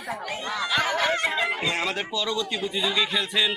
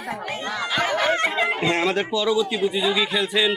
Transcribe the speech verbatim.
হ্যাঁ, আমাদের পরবর্তী প্রতিযোগী খেলছেন